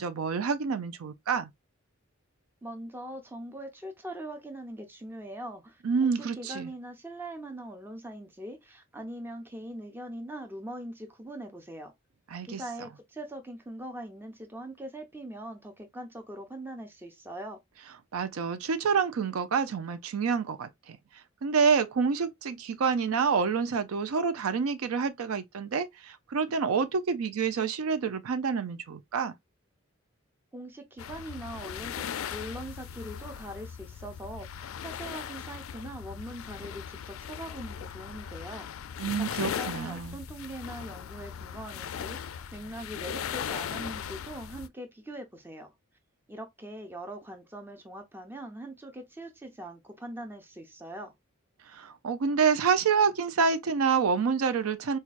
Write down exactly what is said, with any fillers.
직접 뭘 확인하면 좋을까? 먼저 정보의 출처를 확인하는 게 중요해요. 음, 공식 그렇지. 기관이나 신뢰할 만한 언론사인지 아니면 개인 의견이나 루머인지 구분해 보세요. 기사에 알겠어. 구체적인 근거가 있는지도 함께 살피면 더 객관적으로 판단할 수 있어요. 맞아. 출처랑 근거가 정말 중요한 것 같아. 근데 공식 직 기관이나 언론사도 서로 다른 얘기를 할 때가 있던데, 그럴 때는 어떻게 비교해서 신뢰도를 판단하면 좋을까? 공식 기관이나 언론사, 언론사끼리도 다를 수 있어서 최근 확인 사이트나 원문 자료를 직접 찾아보는 게 도움이 돼요. 음, 각 기관이 그렇구나. 어떤 통계나 연구에 근거하는지, 맥락이 명확하지 않았는지도 함께 비교해 보세요. 이렇게 여러 관점을 종합하면 한쪽에 치우치지 않고 판단할 수 있어요. 어, 근데 사실 확인 사이트나 원문 자료를 찾는